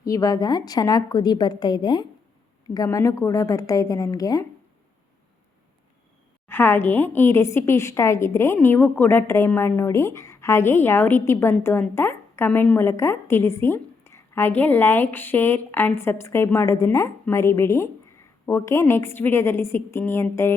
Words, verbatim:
ಇವಾಗ ಚೆನ್ನಾಗಿ ಕುದಿ ಬರ್ತಾಯಿದೆ, ಘಮನೂ ಕೂಡ ಬರ್ತಾಯಿದೆ ನನಗೆ. ಹಾಗೆ ಈ ರೆಸಿಪಿ ಇಷ್ಟ ಆಗಿದ್ದರೆ ನೀವು ಕೂಡ ಟ್ರೈ ಮಾಡಿ ನೋಡಿ. ಹಾಗೆ ಯಾವ ರೀತಿ ಬಂತು ಅಂತ ಕಮೆಂಟ್ ಮೂಲಕ ತಿಳಿಸಿ. ಹಾಗೆ ಲೈಕ್, ಶೇರ್ ಆ್ಯಂಡ್ ಸಬ್ಸ್ಕ್ರೈಬ್ ಮಾಡೋದನ್ನು ಮರಿಬೇಡಿ. ಓಕೆ, ನೆಕ್ಸ್ಟ್ ವಿಡಿಯೋದಲ್ಲಿ ಸಿಗ್ತೀನಿ ಅಂತ